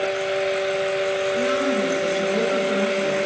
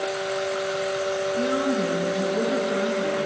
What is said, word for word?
The audio is no longer